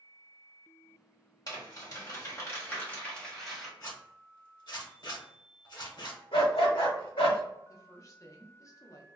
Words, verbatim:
The first thing is to light